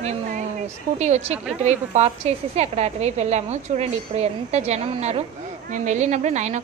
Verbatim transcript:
మేము స్కూటీ వచ్చి ఇటువైపు పార్క్ చేసేసి అక్కడ అటువైపు వెళ్ళాము. చూడండి ఇప్పుడు ఎంత జనం ఉన్నారు. మేము వెళ్ళినప్పుడు నైన్